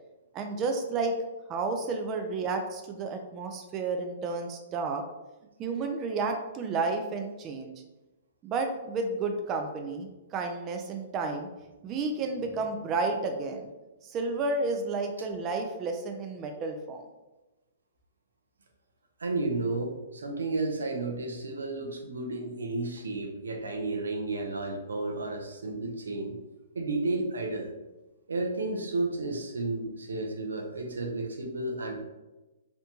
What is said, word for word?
And just like how silver reacts to the atmosphere and turns dark, humans react to life and change. But with good company, kindness, and time, we can become bright again. Silver is like a life lesson in metal form. And you know, something else I noticed, silver looks good in any shape, a tiny ring, a large bowl, or a simple chain, a detailed idol. Everything suits in sil- sil- silver. It's a flexible and